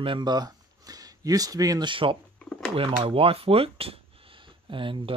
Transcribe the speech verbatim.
remember used to be in the shop where my wife worked, and